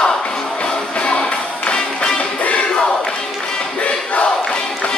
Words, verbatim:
(no speech)